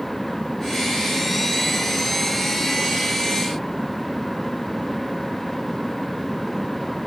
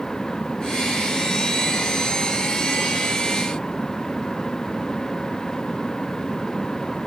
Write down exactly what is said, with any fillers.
(no speech)